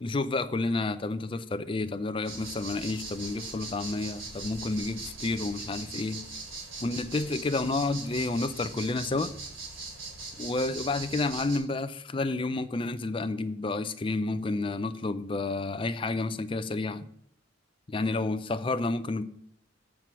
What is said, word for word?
نشوف بقى كلنا، طب انت تفطر ايه؟ طب ايه رأيك نفطر مناقيش؟ طب نجيب فول وطعمية؟ طب ممكن نجيب فطير ومش عارف ايه. ونتفق كده ونقعد ايه ونفطر كلنا سوا. وبعد كده يا معلم بقى في خلال اليوم ممكن ننزل بقى نجيب ايس كريم، ممكن نطلب آه، اي حاجة مثلا كده سريعة. يعني لو سهرنا ممكن.